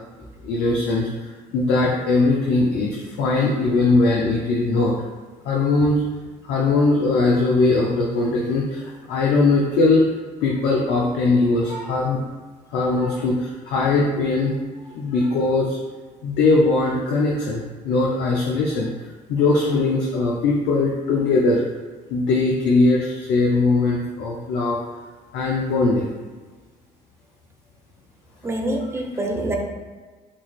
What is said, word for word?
illusions that everything is fine even when it is not. Hormones, hormones uh, as a way of the context means ironical people often use horm- hormones to hide pain because they want connection, not isolation. Jokes brings uh, people together. They create shared moments of love and bonding. Many people like